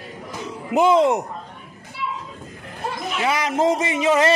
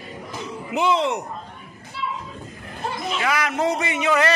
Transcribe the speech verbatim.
Move! Yan, moving your head.